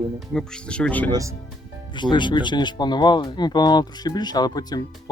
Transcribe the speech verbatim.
Ми пройшли швидше. Пройшли швидше, ніж планували. Ми планували трошки більше, але потім